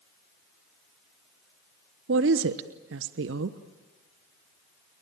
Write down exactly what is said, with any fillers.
"What is it?" asked the O.